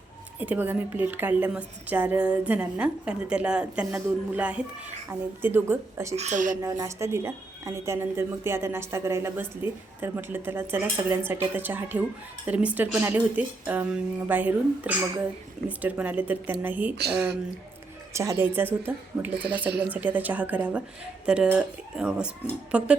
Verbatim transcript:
इथे बघा मी प्लेट काढल्या मस्त चार जणांना, कारण त्याला त्यांना दोन मुलं आहेत आणि ते दोघं असे चौघांना नाश्ता दिला आणि त्यानंतर मग ते आता नाश्ता करायला बसले. तर म्हटलं त्याला चला सगळ्यांसाठी आता चहा ठेवू. तर मिस्टर पण आले होते बाहेरून, तर मग मिस्टर पण आले तर त्यांनाही चहा द्यायचाच होता. म्हटलं चला सगळ्यांसाठी आता चहा करावा. तर फक्त